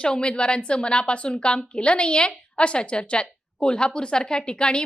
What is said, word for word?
उमेदवारांचं मनापासून काम केलं नाहीये अशा चर्चा आहेत। कोल्हापूर सारख्या ठिकाणी